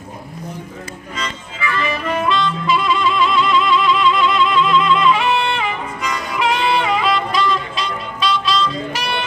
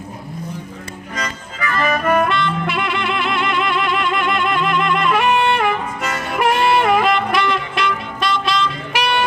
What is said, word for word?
(no speech)